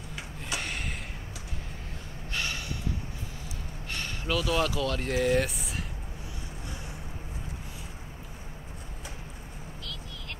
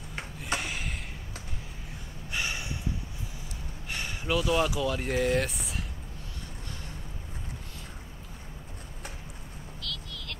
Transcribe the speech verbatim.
ロードワーク終わりです。 イーティーエム